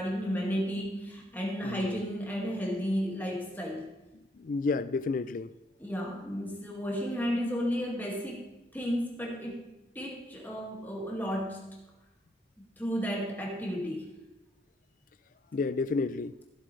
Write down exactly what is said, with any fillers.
humanity and hygiene and healthy lifestyle. Yeah, definitely. Yeah, means washing hand is only a basic things, but it teach uh, a lot through that activity. Yeah, definitely.